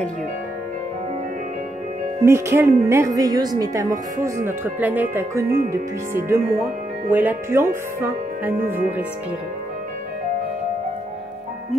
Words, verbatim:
lieu. Mais quelle merveilleuse métamorphose notre planète a connue depuis ces deux mois où elle a pu enfin à nouveau respirer.